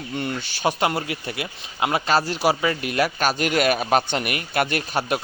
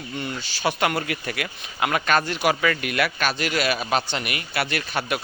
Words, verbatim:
সস্তা মুরগির থেকে আমরা কাজীর কর্পোরেট ডিলার, কাজীর বাচ্চা নেই, কাজীর খাদ্য